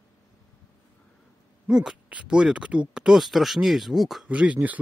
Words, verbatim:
Ну, спорят, кто, кто страшнее звук в жизни слышит.